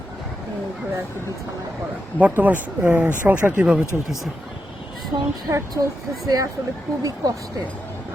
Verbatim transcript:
বর্তমান সংসার কিভাবে চলতেছে? সংসার চলতেছে আসলে খুবই কষ্টে।